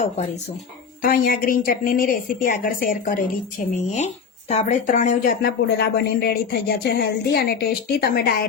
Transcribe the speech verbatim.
કરીશું. તો અહીંયા ગ્રીન ચટણીની રેસીપી આગળ શેર કરેલી જ છે મેં. તો આપણે ત્રણેય જાતના પુડલા બનીને રેડી થઈ ગયા છે, હેલ્ધી અને ટેસ્ટી. તમે ડાયરેક્ટ